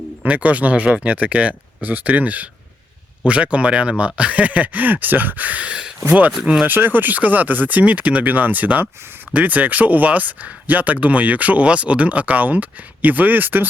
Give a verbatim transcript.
Не кожного жовтня таке зустрінеш. Уже комаря нема. Все. Вот. Що я хочу сказати за ці мітки на Binance, да? Дивіться, якщо у вас, я так думаю, якщо у вас один аккаунт, і ви з тим